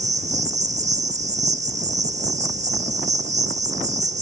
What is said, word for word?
(no speech)